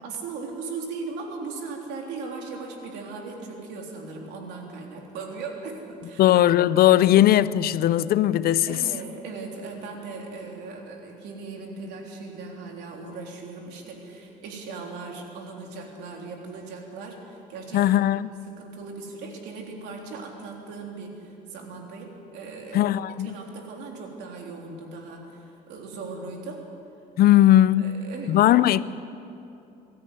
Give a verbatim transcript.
Aslında uykusuz değilim ama bu saatlerde yavaş yavaş bir rehavet çöküyor sanırım. Ondan kaynaklanıyor. Doğru, doğru. Yeni ev taşıdınız değil mi bir de siz? Evet, evet. Eee, ben de, eee, yeni evin telaşıyla hâlâ uğraşıyorum. İşte, eşyalar, alınacaklar, yapılacaklar. Hı Gerçekten hı. sıkıntılı bir süreç. Gene bir parça atlattığım bir zamandayım. Hı Eee, hı. geçen hafta falan çok daha yoğundu, daha, ııı, zorluydu. Hı hı. Eee, Var mı yani ek